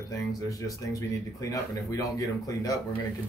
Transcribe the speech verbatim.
things. There's just things we need to clean up, and if we don't get them cleaned up, we're going to